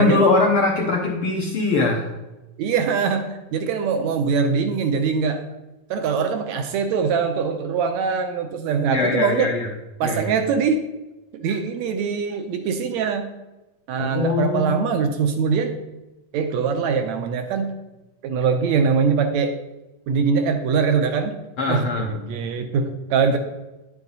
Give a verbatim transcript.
Dulu orang ngerakit-rakit P C ya. Iya, jadi kan mau mau biar dingin, jadi enggak kan kalau orang kan pakai A C tuh misalnya untuk untuk ruangan, untuk dan aku tuh maunya pasangnya tuh di di ini di di P C-nya. Nah, nggak berapa lama terus kemudian eh keluarlah yang namanya kan teknologi yang namanya pakai pendinginnya air cooler kan udah kan. Aha. Gitu. Kalau